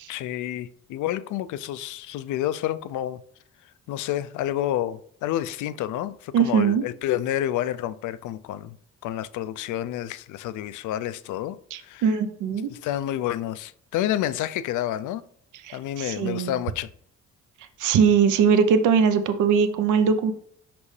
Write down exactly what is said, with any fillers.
Sí, igual como que sus, sus videos fueron como, no sé, algo, algo distinto, ¿no? Fue como el, Ujú, el pionero igual en romper como con, con las producciones, las audiovisuales, todo. ujú. Estaban muy buenos. También el mensaje que daba, ¿no? A mí me, me gustaba Sí, mucho. sí, sí, mire que también hace poco vi como el docu.